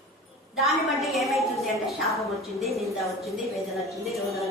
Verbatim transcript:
దాన్ని బట్టి ఏమైతుంది అంటే శాపం వచ్చింది, నింద వచ్చింది, వేదన వచ్చింది, రోదన